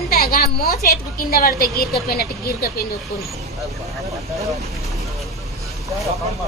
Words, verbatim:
అమ్మో చేతికి కింద పడితే గీరకపోయినట్టు గీరకపోయింది ఒప్పుకుంది.